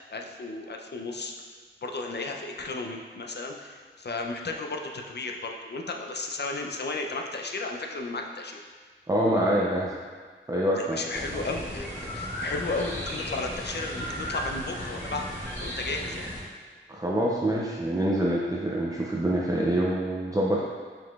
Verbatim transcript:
ألف ونص برضه هنلاقيها في ايكونومي مثلا، فمحتاج له برضه تدوير برضه. وانت بس ثواني ثواني انت معاك تاشيره؟ انا فاكر ان معاك تاشيره. اه معايا جاهز في اي وقت. ماشي حلو قوي حلو قوي. ممكن نطلع على التاشيره، ممكن نطلع من بكره ولا بعد وانت جاهز. خلاص ماشي، ننزل نتفق نشوف الدنيا فيها ايه ونظبط.